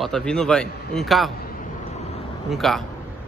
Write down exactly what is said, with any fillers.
Ó, tá vindo, vai, um carro. Um carro.